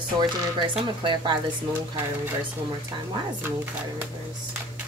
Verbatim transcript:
Swords in reverse. I'm going to clarify this moon card in reverse one more time. Why is the moon card in reverse?